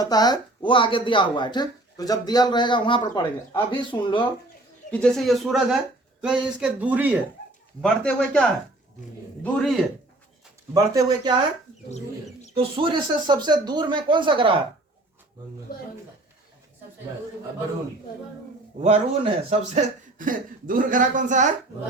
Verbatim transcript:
है वो आगे दिया हुआ है, ठीक। तो जब दिया रहेगा वहां पर पढ़ेंगे। अभी सुन लो कि जैसे ये सूरज है तो ये इसके दूरी है, बढ़ते हुए क्या है, दूरी है, बढ़ते हुए क्या है, तो सूर्य से सबसे दूर में कौन सा ग्रह है, वरुण है। सबसे दूर ग्रह कौन सा है,